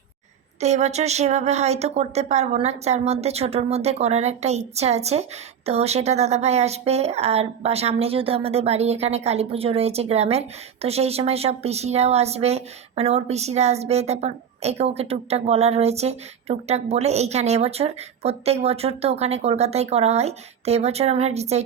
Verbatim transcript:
তো এবছর সেভাবে হয়তো করতে পারবো না, যার মধ্যে ছোটোর মধ্যে করার একটা ইচ্ছা আছে। তো সেটা দাদাভাই আসবে, আর বা সামনে যেহেতু আমাদের বাড়ির এখানে কালী পুজো রয়েছে গ্রামের, তো সেই সময় সব পিসিরাও আসবে, মানে ওর পিসিরা আসবে, তারপর একে ওকে টুকটাক বলার রয়েছে, টুকটাক বলে এইখানে এবছর প্রত্যেক বছর তো ওখানে কলকাতায় করা হয়, তো এবছর আমরা ডিসাইড